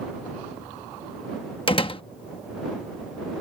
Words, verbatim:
(no speech)